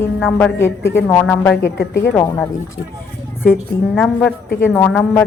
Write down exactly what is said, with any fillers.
তিন number gate থেকে ন নাম্বার গেটের থেকে রওনা দিয়েছি। সেই তিন নাম্বার থেকে ন নাম্বার